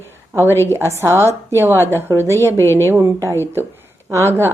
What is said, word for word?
ಅವರಿಗೆ ಅಸಾಧ್ಯವಾದ ಹೃದಯ ಬೇನೆ ಉಂಟಾಯಿತು. ಆಗ